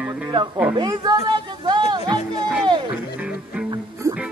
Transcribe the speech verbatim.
Piso de que